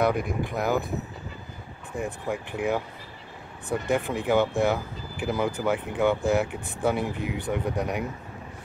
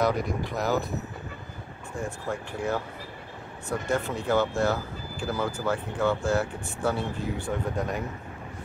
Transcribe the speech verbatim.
Clouded in cloud. Today it's quite clear, so definitely go up there, get a motorbike and go up there, get stunning views over Da Nang.